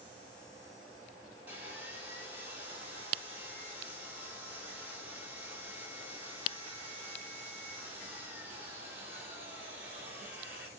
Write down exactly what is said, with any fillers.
(no speech)